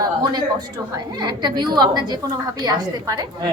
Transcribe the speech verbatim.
মনে কষ্ট হয়। একটা ভিউ আপনার যে কোনো ভাবেই আসতে পারে।